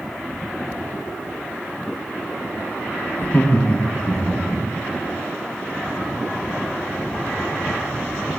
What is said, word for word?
(no speech)